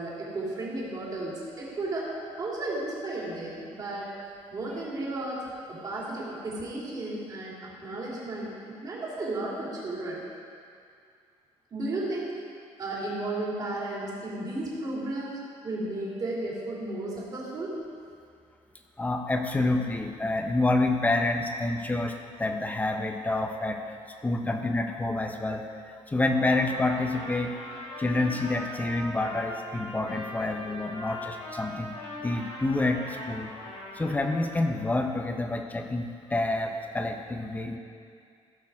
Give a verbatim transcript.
eco-friendly bottles. It could uh, also inspire them, but more than rewards, a positive appreciation and acknowledgement matters a lot to children. Do you think uh, involving parents in these programs will make their effort more successful? Uh, absolutely. Uh, involving parents ensures that the habit of at school continue at home as well. So when parents participate, children see that saving water is important for everyone, not just something they do at school. So families can work together by checking taps, collecting rain